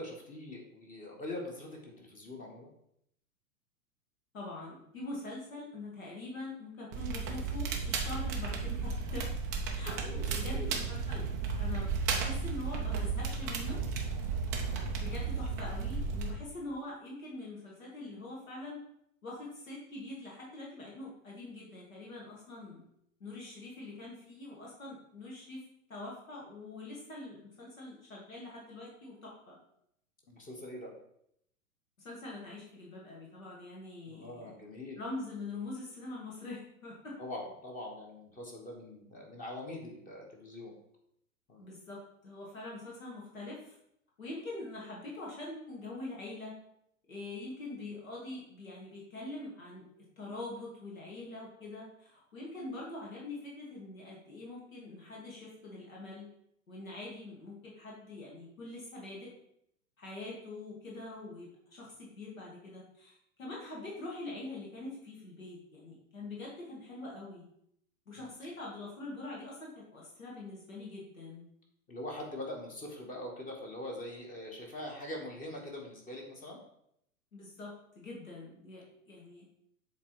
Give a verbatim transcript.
شُفتيه وغيّر نظرتِك للتلفزيون عمومًا؟ طبعًا، في مسلسل أنا تقريبًا ممكن أكون باشوفه في الشهر مرتين تلاتة بجد مسلسل أنا باحس إن هو ما بازهقش منه، بجد تحفة أوي، وباحس إن هو يمكن من المسلسلات اللي هو فعلًا واخد صيت كبير لحد دلوقتي مع إنه قديم جدًا، يعني تقريبًا أصلًا نور الشريف اللي كان فيه وأصلًا نور الشريف توفى ولسه المسلسل شغال لحد دلوقتي وتحفة. المسلسل إيه بقى؟ مسلسل أنا أعيش في جلباب أبي، طبعًا آه، يعني جميل. رمز من رموز السينما المصرية. طبعًا، طبعًا، يعني المسلسل ده من من عواميد التلفزيون. آه. بالضبط، هو فعلًا مسلسل مختلف، ويمكن أنا حبيته عشان جو العيلة، آآ يمكن بيقاضي ب يعني بيتكلم عن الترابط والعيلة وكده، ويمكن برضه عجبني فكرة إن قد إيه ممكن ما حدش يفقد الأمل، وإن عادي ممكن حد يعني يكون لسه بادئ حياته وكده ويبقى شخص كبير بعد كده. كمان حبيت روح العيلة اللي كانت فيه في البيت، يعني كان بجد كان حلو أوي، إمم. وشخصية عبد الغفور البرعي دي أصلًا كانت مؤثرة بالنسبة لي جدًا. اللي هو حد بدأ من الصفر بقى وكده، فاللي هو زي آآ شايفاها حاجة ملهمة كده بالنسبة لِك مثلًا؟ بالضبط، جدًا. ي يعني